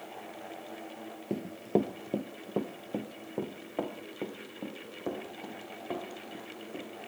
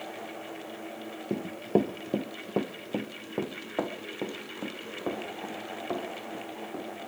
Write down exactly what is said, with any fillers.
(no speech)